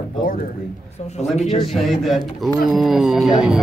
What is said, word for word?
Border. But let me just say that. Ooh. Yeah,